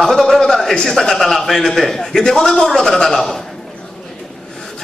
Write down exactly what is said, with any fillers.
Αυτό το πράγμα εσείς τα καταλαβαίνετε? Γιατί εγώ δεν μπορώ να τα καταλάβω.